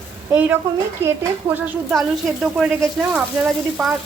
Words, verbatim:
এই রকমই কেটে খোসা শুদ্ধ আলু সেদ্ধ করে রেখেছিলাম। আপনারা যদি